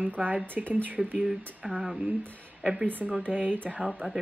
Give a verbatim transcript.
I'm glad to contribute um, every single day to help other